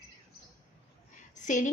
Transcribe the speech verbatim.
Sailing